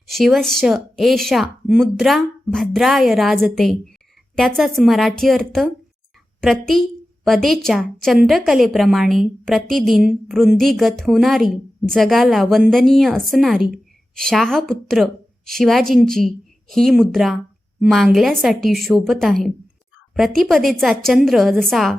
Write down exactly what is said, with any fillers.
शिवश्च एषा मुद्रा भद्राय राजते. त्याचाच मराठी अर्थ, प्रतिपदेच्या चंद्रकलेप्रमाणे प्रतिदिन वृद्धिगत होणारी, जगाला वंदनीय असणारी शाहपुत्र शिवाजींची ही मुद्रा मागल्यासाठी शोभत आहे. प्रतिपदेचा चंद्र जसा